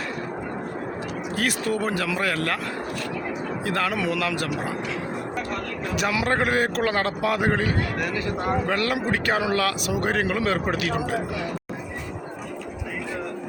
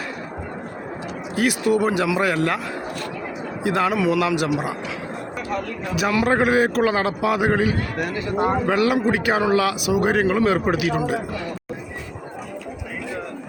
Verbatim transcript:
ഈ സ്തൂപം ജംറയല്ല, ഇതാണ് മൂന്നാം ജംറ. ജംറകളിലേക്കുള്ള നടപ്പാതകളിൽ വെള്ളം കുടിക്കാനുള്ള സൗകര്യങ്ങളും ഏർപ്പെടുത്തിയിട്ടുണ്ട്.